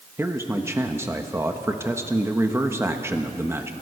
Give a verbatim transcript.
Here is my chance, I thought, for testing the reverse action of the magic.